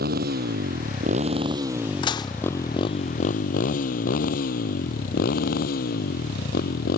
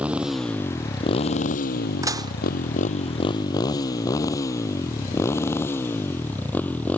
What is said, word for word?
(no speech)